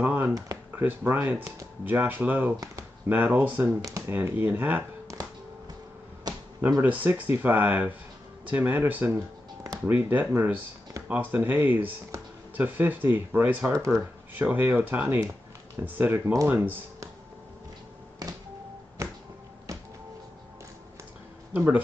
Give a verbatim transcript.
Hahn, Chris Bryant, Josh Lowe, Matt Olson, and Ian Happ. Number to sixty-five, Tim Anderson, Reed Detmers, Austin Hayes. To fifty, Bryce Harper, Shohei Ohtani, and Cedric Mullins. Number to